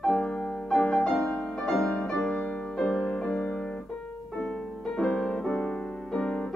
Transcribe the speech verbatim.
(no speech)